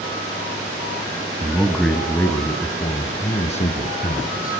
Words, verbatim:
Remote grid labor performs only simple tasks.